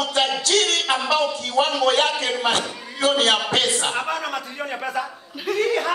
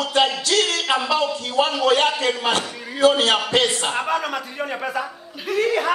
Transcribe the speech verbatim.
utajiri ambao kiwango yake ni matrilioni ya pesa. Hapana, matrilioni ya pesa.